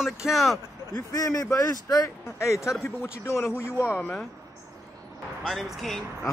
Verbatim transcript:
on the cam. You feel me? But it's straight. Hey, tell the people what you doing and who you are, man. My name is King. Uh